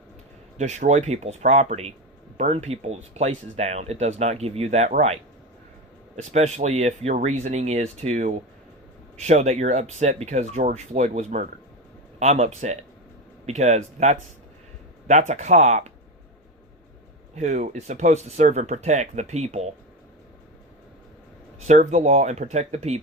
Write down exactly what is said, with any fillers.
destroy people's property, burn people's places down. It does not give you that right. Especially if your reasoning is to show that you're upset because George Floyd was murdered. I'm upset. Because that's that's a cop who is supposed to serve and protect the people. Serve the law and protect the people.